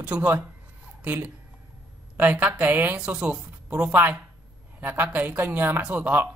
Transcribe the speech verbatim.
chung thôi. Thì đây các cái social profile là các cái kênh mạng xã hội của họ.